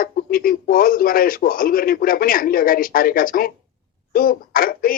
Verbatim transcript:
कूटनीतिक पहलद्वारा यसको हल गर्ने कुरा पनि हामीले अगाडि सारेका छौँ। जो भारतकै